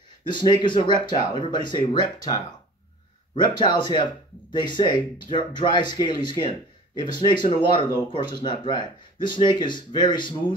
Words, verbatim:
The snake is a reptile. Everybody say reptile. Reptiles have, they say, dry, scaly skin. If a snake's in the water, though, of course, it's not dry. This snake is very smooth.